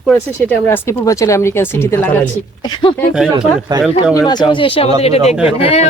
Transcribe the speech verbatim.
করেছে সেটা আমরা আজকে পূর্বাঞ্চল আমেরিকান সিটিতে লাগাচ্ছি। থ্যাংক ইউ আপা, মাঝে মাঝে এসে আমাদের এটা দেখবেন।